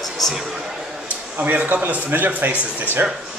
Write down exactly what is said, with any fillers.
See everyone. And we have a couple of familiar faces this year.